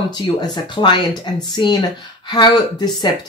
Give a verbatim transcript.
to you as a client and seeing how deceptive